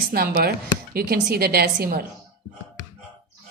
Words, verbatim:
number, you can see the decimal.